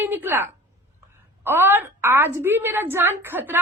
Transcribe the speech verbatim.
निकला और आज भी मेरा जान खतरा